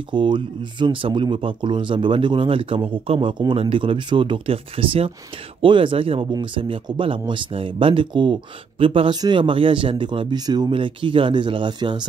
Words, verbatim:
ko zong samuli mwe pan kolonzambe bande ko nanga likama ko kama ya komona ndeko na biso docteur Christian oyo azalaki na mabongisa mi ya ko bala mwasi na ye bande ko préparation ya mariage ya ndeko na biso yo mela ki garande za la fiança